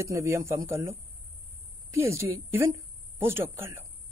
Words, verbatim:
इतने भी M firm कर लो, पीएचडी इवन पोस्ट डॉक कर लो।